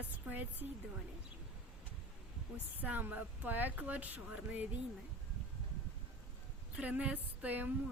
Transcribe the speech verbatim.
Спеції долі у саме пекло чорної війни принести